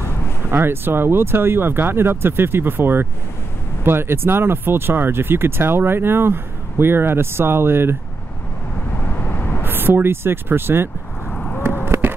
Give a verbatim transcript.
All right, so I will tell you, I've gotten it up to fifty before, but it's not on a full charge. If you could tell right now, we are at a solid forty-six percent.